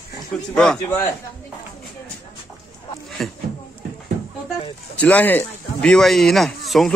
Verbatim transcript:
Chỉ là hệ B Y na song